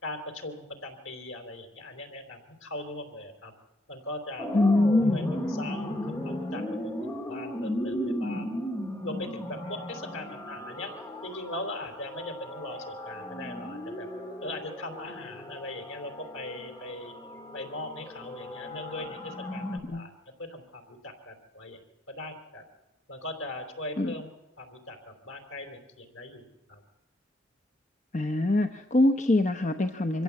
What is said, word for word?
การประชุมประจำปีอะไรอย่างเงี้ยอันนี้แนะนำให้เข้าร่วมเลยครับมันก็จะช่วยสร้างความรู้จักกับคนอื่นบ้างเติมเติมได้บ้างรวมไปถึงแบบพวกเทศกาลต่างๆอันนี้จริงๆแล้วเราอาจจะไม่จำเป็นต้องรอสงกรานต์ก็ได้เราอาจจะแบบเอออาจจะทำอาหารอะไรอย่างเงี้ยเราก็ไปไปไปมอบให้เขาอย่างเงี้ยเนื่องด้วยในเทศกาลต่างๆเพื่อทำความรู้จักกันไว้อย่างนี้ก็ได้กันมันก็จะช่วยเพิ่มความรู้จักกับบ้านใกล้เรือนเคียงได้อยู่ครับอ่าก็โอเคนะคะเป็นคำแนะนำ